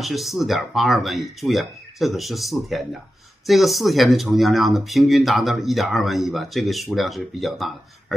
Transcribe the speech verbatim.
是 四点八二万亿，注意啊，这可是四天的，这个四天的成交量呢，平均达到了 一点二万亿吧，这个数量是比较大的。而